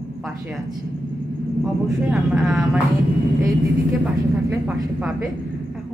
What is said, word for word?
পাশে আছে। অবশ্যই মানে এই দিদিকে পাশে থাকলে পাশে পাবে।